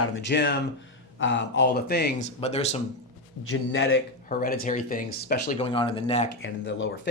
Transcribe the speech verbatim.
out in the gym, um, all the things, but there's some genetic hereditary things, especially going on in the neck and in the lower face.